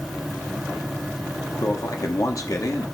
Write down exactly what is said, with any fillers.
So if I can once get in,